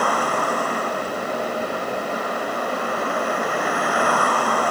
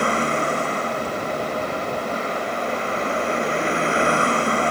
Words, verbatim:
(no speech)